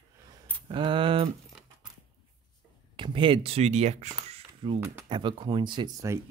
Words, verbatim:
Um, compared to the actual Evercoin sets, they